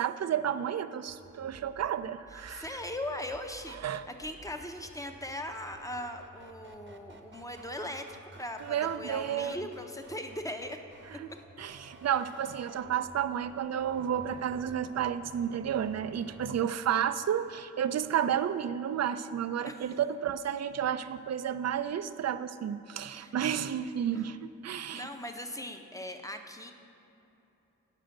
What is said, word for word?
sabe fazer pamonha? Tô, tô chocada. Sei, uai, oxi. Aqui em casa a gente tem até a, a, o, o moedor elétrico pra, pra debulhar o milho, pra você ter ideia. Não, tipo assim, eu só faço pamonha quando eu vou pra casa dos meus parentes no interior, né? E tipo assim, eu faço, eu descabelo o milho no máximo. Agora, aquele todo o processo, gente, eu acho uma coisa magistral, assim. Mas, enfim. Não, mas assim, é, aqui